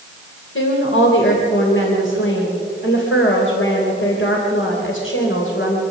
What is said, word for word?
Soon all the earth born men were slain, and the furrows ran with their dark blood as channels run